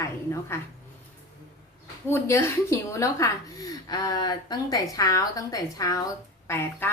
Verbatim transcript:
ไก่เนาะค่ะพูดเยอะหิวแล้วค่ะตั้งแต่เช้าตั้งแต่เช้าแปดเก้า